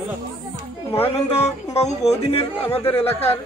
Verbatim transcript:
মহানন্দ বাবু বহুদিনের আমাদের এলাকার